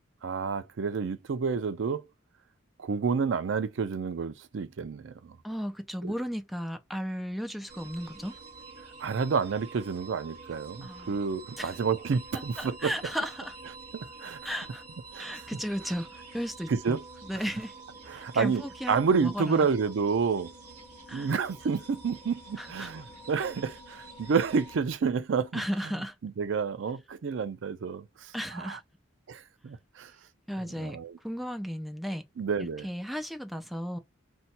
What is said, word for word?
아 그래서 유튜브에서도 고거는 안 가르쳐 주는 걸 수도 있겠네요. 아 그쵸. 그 모르니까 알려줄 수가 없는 거죠. 알아도 안 가르쳐 주는 거 아닐까요? 아. 그 마지막 비법을. 그쵸, 그쵸. 그럴 수도 있죠. 그죠? 네. 그냥 아니 포기하고 아무리 유튜브라 먹어라. 그래도 이거는 이걸 가르쳐 주면 내가 어 큰일 난다 해서 아 그럼 이제 아 궁금한 게 있는데 네네. 이렇게 하시고 나서